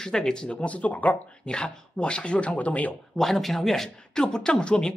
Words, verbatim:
是在给自己的公司做广告。你看我啥学术成果都没有，我还能评上院士，这不正说明